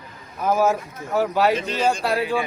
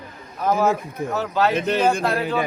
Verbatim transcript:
আবার আর ভাই দিয়া তারে